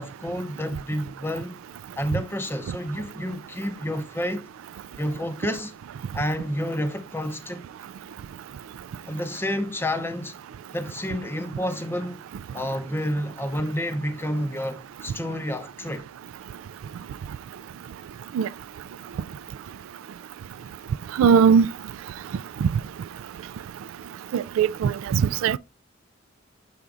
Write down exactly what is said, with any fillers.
of code that people under pressure. So if you keep your faith, your focus, and your effort constant, the same challenge that seemed impossible uh, will uh, one day become your story of trick. Yeah. Um, yeah, great point as you said.